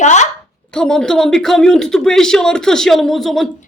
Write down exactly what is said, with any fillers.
ya. Tamam tamam bir kamyon tutup bu eşyaları taşıyalım o zaman.